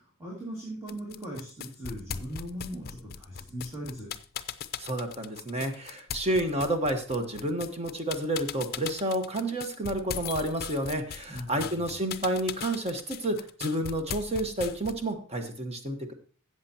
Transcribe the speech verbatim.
相手の審判も理解しつつ自分の思いもちょっと大切にしたいです。そうだったんですね。周囲のアドバイスと自分の気持ちがずれるとプレッシャーを感じやすくなることもありますよね。相手の心配に感謝しつつ自分の挑戦したい気持ちも大切にしてみてく